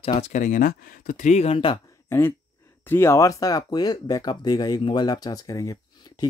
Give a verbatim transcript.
Charge करेंगे ना तो थ्री घंटा यानी थ्री आवर्स तक आपको ये बैकअप देगा एक मोबाइल आप चार्ज करेंगे। ठीक